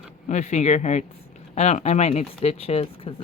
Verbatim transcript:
My finger hurts. I don't. I might need stitches because